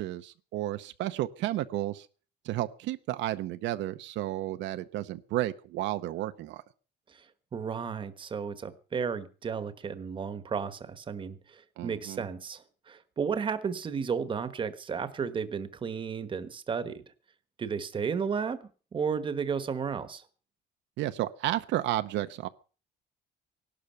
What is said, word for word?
or special chemicals to help keep the item together so that it doesn't break while they're working on it. Right, so it's a very delicate and long process. I mean, makes Hmm. sense. But what happens to these old objects after they've been cleaned and studied? Do they stay in the lab or do they go somewhere else? Yeah, so after objects